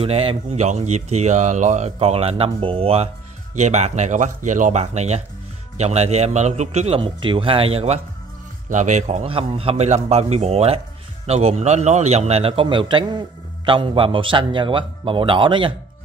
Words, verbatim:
Hôm nay em cũng dọn dịp thì uh, còn là năm bộ uh, dây bạc này các bác, dây lo bạc này nha. Dòng này thì em uh, lúc trước là một triệu hai nha các bác, là về khoảng hai mươi lăm ba mươi bộ đấy. Nó gồm nó nó là dòng này nó có màu trắng trong và màu xanh nha các bác, và màu đỏ nữa nha.